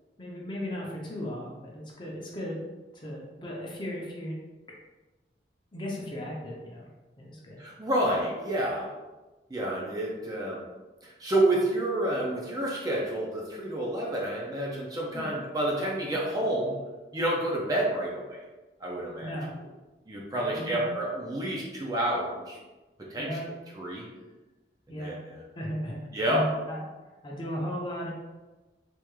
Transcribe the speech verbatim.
Maybe maybe not for too long, but it's good it's good to but if you're if you're I guess if you're active, you know, then it's good. Right, yeah. Yeah, and it, uh so with your, uh with your schedule, the three to eleven, I imagine sometimes by the time you get home, you don't go to bed right away, I would imagine. No. You'd probably stay up for at least two hours, Yep. potentially three, and Yep. then, uh Yep. I I I do a whole lot of